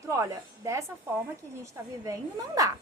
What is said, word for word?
Olha, dessa forma que a gente tá vivendo, não dá.